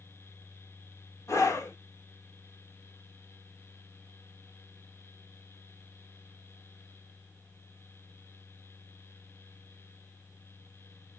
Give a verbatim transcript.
(no speech)